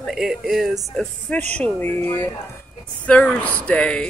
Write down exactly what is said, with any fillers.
It is officially Thursday.